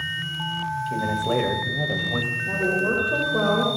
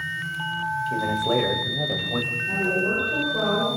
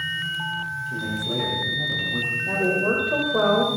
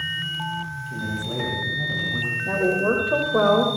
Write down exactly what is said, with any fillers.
A few minutes later, the other one. That will work till twelve.